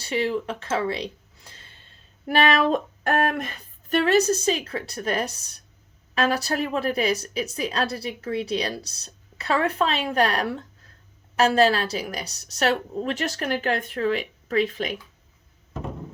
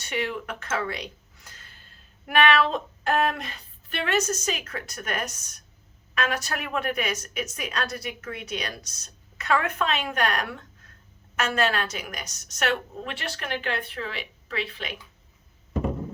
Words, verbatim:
to a curry. Now, um, there is a secret to this, and I'll tell you what it is. It's the added ingredients, curryfying them and then adding this. So we're just going to go through it briefly.